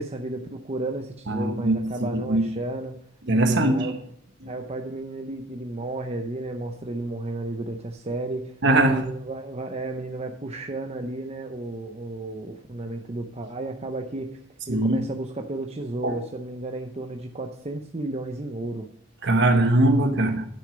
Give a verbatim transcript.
essa vida procurando esse tesouro, mas Ah, acaba não sim. achando. Aí, o- Interessante. aí o pai do menino ele, ele morre ali, né? Mostra ele morrendo ali durante a série. O Ah, menino vai, vai- é, o menino vai puxando ali, né? O, o, o fundamento do pai e acaba que ele começa a sim. buscar pelo tesouro. Se eu não me engano, é em torno de quatrocentos milhões em ouro. Caramba, cara.